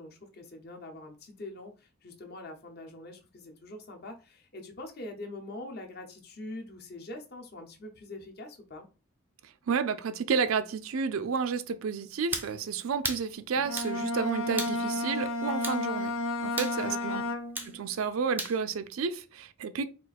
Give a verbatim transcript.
Donc je trouve que c'est bien d'avoir un petit élan justement à la fin de la journée, je trouve que c'est toujours sympa. Et tu penses qu'il y a des moments où la gratitude ou ces gestes hein, sont un petit peu plus efficaces ou pas? Ouais, bah, pratiquer la gratitude ou un geste positif, euh, c'est souvent plus efficace euh, juste avant une tâche difficile ou en fin de journée. En fait, ça, ça rend ton cerveau est le plus réceptif. Et puis,